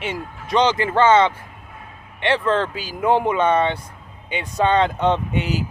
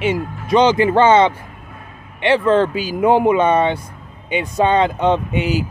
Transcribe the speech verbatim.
and drugged and robbed ever be normalized inside of a